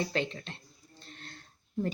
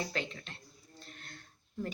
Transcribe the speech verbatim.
ഇപ്പയിക്കട്ടെ.